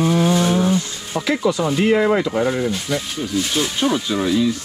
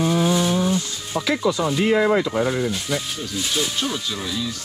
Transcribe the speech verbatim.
あ、結構その ディーアイワイ とかやられるんですね。そうですね。ちょ、ちょろちょろインス